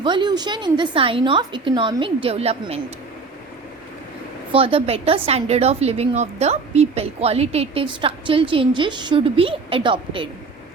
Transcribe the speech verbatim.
Evolution in the sign of economic development. For the better standard of living of the people, qualitative structural changes should be adopted.